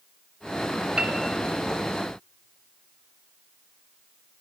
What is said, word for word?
(no speech)